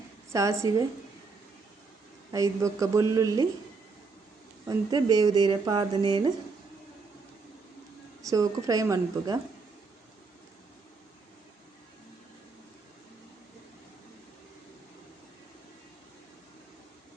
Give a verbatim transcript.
ಸಾಸಿವೆ, ಐದು ಬೊಕ್ಕ ಬೆಳ್ಳುಳ್ಳಿ ಒಂತೆ ಬೇವುದೇರ ಪಾದನೇನು ಸೋಕು ಫ್ರೈ ಮನ್ಪುಗ.